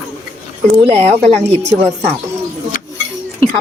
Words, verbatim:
รู้แล้วกำลังหยิบโทรศัพท์